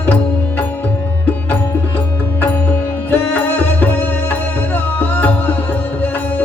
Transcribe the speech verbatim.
(no speech)